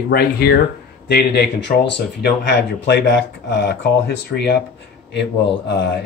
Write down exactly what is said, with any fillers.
Right here, day-to-day control. So if you don't have your playback uh, call history up, it will uh,